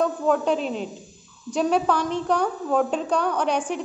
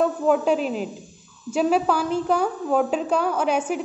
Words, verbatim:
Of water in it. जब मैं पानी का, वाटर का और एसिड